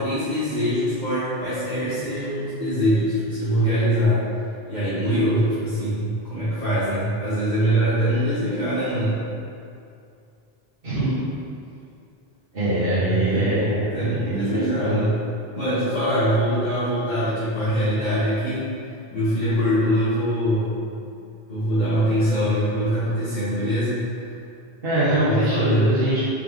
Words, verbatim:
três desejos qual- quaisquer sejam os desejos que você for realizar. E aí inclui outro, tipo assim, como é que faz, né? Às vezes é melhor até não desejar, né, mano? É, aí é, Até aí não tem que desejar, aceitar. mano. Mano, deixa eu falar, eu vou dar uma voltada aqui pra realidade aqui. Meu filho acordou, eu vou, eu vou dar uma atenção ali, vou ver o que tá acontecendo, beleza? É, não, Valeu, fechou. falou. Depois a gente